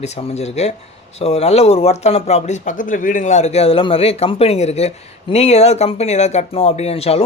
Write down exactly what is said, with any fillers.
Properties அமைஞ்சிருக்கு. So நல்ல ஒரு ஒர்த்தான ப்ராப்பர்ட்டிஸ், பக்கத்தில் வீடுங்களாம் இருக்குது, அது இல்லாமல் நிறைய கம்பெனிங்க இருக்குது. நீங்கள் ஏதாவது கம்பெனி ஏதாவது கட்டணும் அப்படின்னு நினச்சாலும்